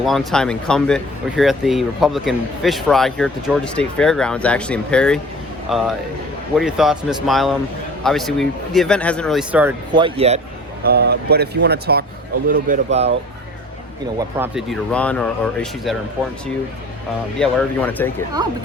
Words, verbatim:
Longtime incumbent. We're here at the Republican Fish Fry here at the Georgia State Fairgrounds, actually in Perry. Uh, what are your thoughts, Miz Milam? Obviously, we the event hasn't really started quite yet, uh, but if you want to talk a little bit about, you know, what prompted you to run or, or issues that are important to you, um, yeah, wherever you want to take it. Oh,